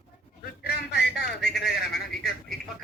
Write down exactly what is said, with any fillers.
రుద్రంపేట దగ్గర దగ్గర మేడం ఇటు ఇటు పక్క